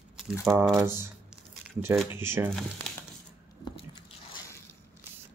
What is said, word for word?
Buzz, Jackie Chan.